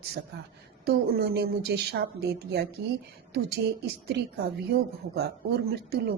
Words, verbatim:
सका तो उन्होंने मुझे शाप दे दिया कि तुझे स्त्री का वियोग होगा और मृत्यु